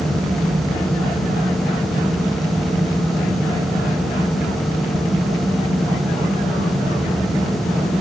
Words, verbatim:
(no speech)